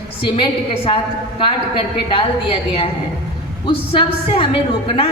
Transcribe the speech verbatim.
cement के साथ काट करके डाल दिया गया है, उस सब से हमें रोकना